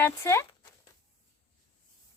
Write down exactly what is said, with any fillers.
আছে।